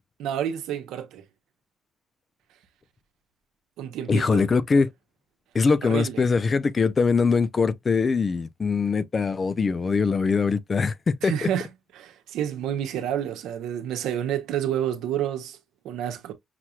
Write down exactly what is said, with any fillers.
No, ahorita estoy en corte. Un tiempito. Híjole, creo que es lo que más Horrible. pesa. Fíjate que yo también ando en corte y neta odio, odio la vida ahorita. Sí, es muy miserable. O sea, des- me desayuné tres huevos duros, un asco.